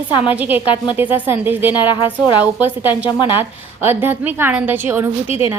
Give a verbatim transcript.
सामाजिक एकात्मतेचा संदेश देणारा हा सोहळा उपस्थितांच्या मनात आध्यात्मिक आनंदाची अनुभूती देणार